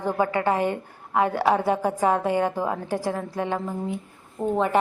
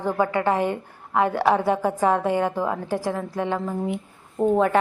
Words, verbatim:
जो बटाटा आहे अर्धा कच्चा अर्धा राहतो आणि त्याच्यानंतरला मग मी ओवा